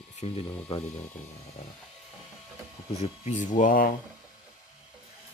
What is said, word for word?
film de Noël, voilà, pour que je puisse voir